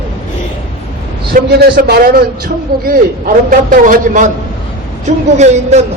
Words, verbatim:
성경에서 말하는 천국이 아름답다고 하지만 중국에 있는